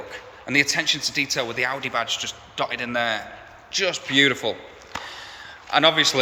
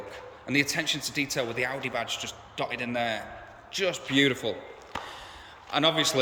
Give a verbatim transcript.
And the attention to detail with the Audi badge just dotted in there, just beautiful. And obviously